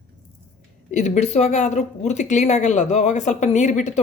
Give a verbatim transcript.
ಇದು ಬಿಡಿಸುವಾಗ ಆದರೂ ಪೂರ್ತಿ ಕ್ಲೀನ್ ಆಗಲ್ಲ ಅದು. ಅವಾಗ ಸ್ವಲ್ಪ ನೀರು ಬಿಟ್ಟು